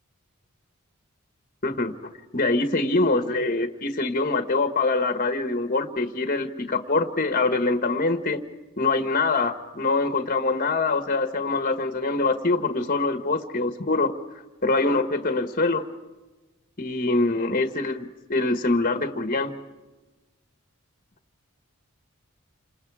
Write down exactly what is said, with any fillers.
Ujú. De ahí seguimos, eh, dice el guión, Mateo apaga la radio de un golpe, gira el picaporte, abre lentamente, no hay nada, no encontramos nada, o sea, hacemos la sensación de vacío porque solo el bosque oscuro, pero hay un objeto en el suelo y mm, es el, el celular de Julián.